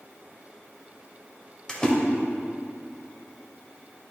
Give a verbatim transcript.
(no speech)